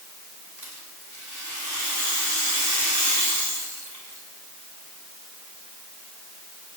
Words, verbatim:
(no speech)